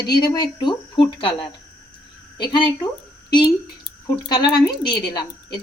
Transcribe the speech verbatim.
দিয়ে দেবো একটু ফুড কালার, এখানে একটু পিঙ্ক ফুড কালার আমি দিয়ে দিলাম।